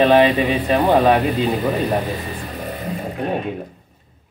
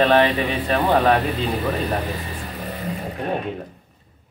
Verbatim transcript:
ఎలా అయితే వేసామో అలాగే దీన్ని కూడా ఇలా వేసేసాము. ఓకేనా? ఇలా